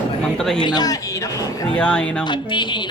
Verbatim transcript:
మంత్రహీనం క్రియాహీనం